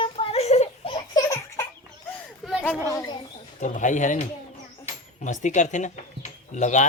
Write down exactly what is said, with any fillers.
तो भाई है नहीं मस्ती करते ना लगा